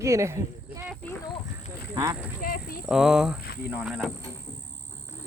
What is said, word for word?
กี่เนี่ยแก้ซีโนฮะแก้ซีอ๋อดีนอนไม่หลับ